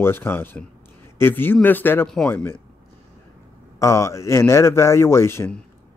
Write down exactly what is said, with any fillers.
Wisconsin. If you miss that appointment uh, and that evaluation,